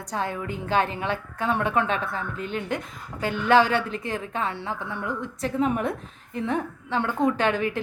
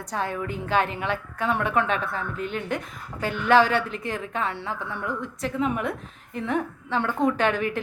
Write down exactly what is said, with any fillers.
ചായയോടെയും കാര്യങ്ങളൊക്കെ നമ്മുടെ കൊണ്ടാട്ട ഫാമിലിയിലുണ്ട്. അപ്പോൾ എല്ലാവരും അതിൽ കയറി കാണണം. അപ്പം നമ്മൾ ഉച്ചയ്ക്ക് നമ്മൾ ഇന്ന് നമ്മുടെ കൂട്ടുകാട് വീട്ടിൽ